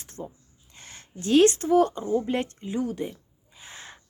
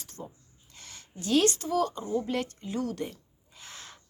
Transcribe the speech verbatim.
дійство роблять люди.